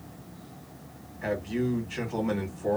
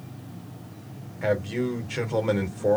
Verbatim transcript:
Have you gentlemen informed